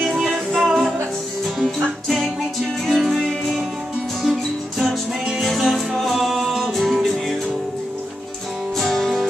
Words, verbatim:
In your thoughts, take me to your dreams. Touch me as I fall into view.